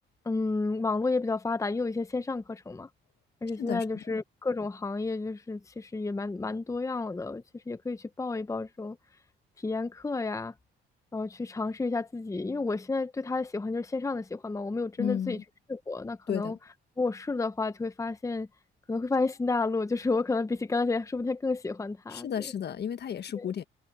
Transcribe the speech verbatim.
嗯，网络也比较发达，也有一些线上课程嘛。而且现是的是的。在就是各种行业就是其实也蛮蛮多样的，其实也可以去报一报这种体验课呀，然后去尝试一下自己因为我现在对它的喜欢就是线上的喜欢嘛，我没有真的自己嗯，去试过。那可对的。能如果试的话就会发现可能会发现新大陆，就是我可能比起钢琴说不定还更喜欢它，是的对。是的，因为它也是古典